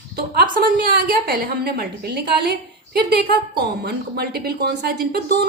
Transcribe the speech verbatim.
तो अब समझ में आ गया, पहले हमने मल्टीपल निकाले, फिर देखा कॉमन मल्टीपल कौन सा है जिन पे दोनों